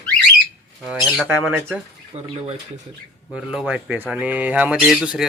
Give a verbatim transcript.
ह्यांना काय म्हणायचं? पर्ल व्हाईट पेस. पर्ल व्हाईट पेस. आणि ह्यामध्ये दुसरे